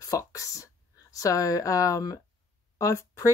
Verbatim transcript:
fox. So um, I've pre